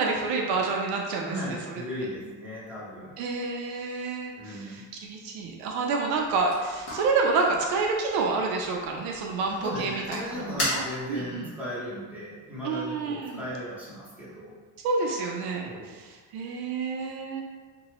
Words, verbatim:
かなり古いバージョンになっちゃうんですね、それって。古いですね、多分。ええ、うん。厳しい。ああ、でもなんか、それでもなんか使える機能はあるでしょうからね、その万歩そうですね、計みたいな。それでもなんか全うん。然使えるんで、未うだにこうーん。使えはしますけど。そうですよね。そう。へえ。